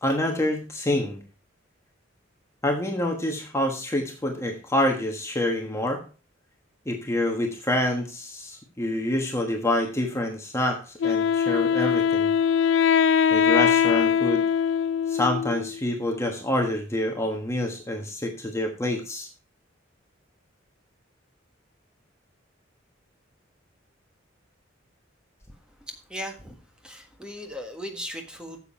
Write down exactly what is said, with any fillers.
Another thing, have you noticed how street food encourages sharing more? If you're with friends, you usually buy different snacks and share everything. With restaurant food, sometimes people just order their own meals and stick to their plates. Yeah, with uh, with street food.